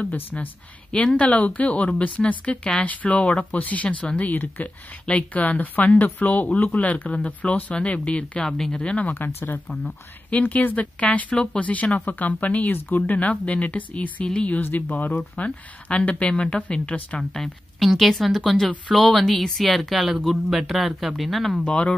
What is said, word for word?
Business எந்த அளவுக்கு ஒரு பிசினஸ்க்கு கேஷ் ஃப்ளோவோட பொசிஷன்ஸ் வந்து இருக்கு, லைக் அந்த ஃபண்ட் ஃப்ளோ உள்ளுக்குள்ள இருக்கிற அந்த ஃப்ளோஸ் வந்து எப்படி இருக்கு அப்படிங்கறதையும் நம்ம கன்சிடர் பண்ணோம். In case the cash flow position of a company is good enough then it is easily use the borrowed fund and the payment of interest on time. In case வந்து கொஞ்சம் ஃப்ளோ வந்து ஈஸியா இருக்கு அல்லது குட் பெட்டரா இருக்கு அப்படின்னா நம்ம borrowed